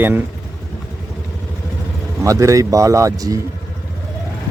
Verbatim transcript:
என் Madurai Balaji